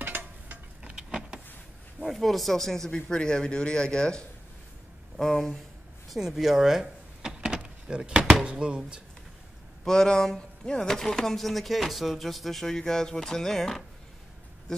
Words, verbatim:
March bolt itself seems to be pretty heavy duty, I guess. Um, seem to be alright. Gotta keep those lubed. But, um, yeah, that's what comes in the case. So just to show you guys what's in there.